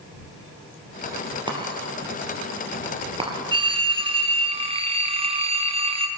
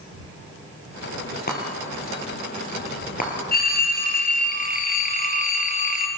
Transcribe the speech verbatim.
(no speech)